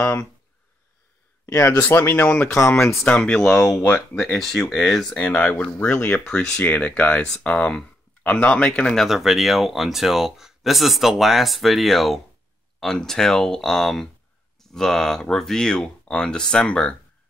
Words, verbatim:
Um, yeah, just let me know in the comments down below what the issue is, and I would really appreciate it, guys. Um, I'm not making another video until, this is the last video until, um, the review on December